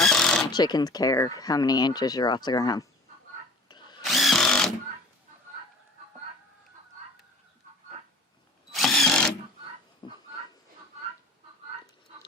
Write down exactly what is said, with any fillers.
Chickens care how many inches you're off the ground.